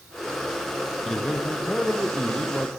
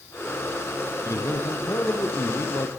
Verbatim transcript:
Even comparing with Easy, what